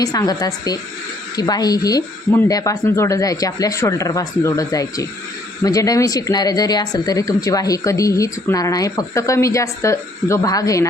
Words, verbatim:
मी सांगत असते की बाही ही मुंड्यापासून जोडत जायची, आपल्या शोल्डरपासून जोडत जायची. म्हणजे नवीन शिकणारे जरी असेल तरी तुमची बाही कधीही चुकणार नाही. फक्त कमी जास्त जो भाग आहे ना